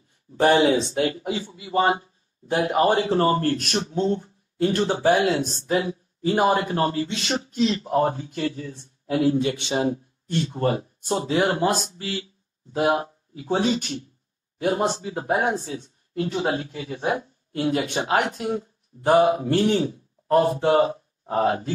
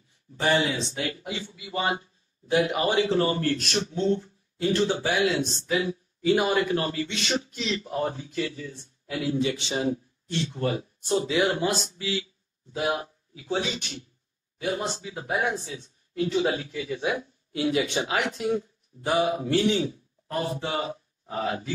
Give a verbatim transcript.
balance. That if we want that our economy should move into the balance, then in our economy we should keep our leakages and injection equal. So there must be the equality. There must be the balances into the leakages and injection. I think the meaning of the uh,